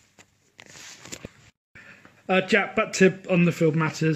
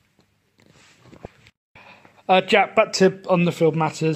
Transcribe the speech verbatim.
Uh, Jack, back to on the field matters.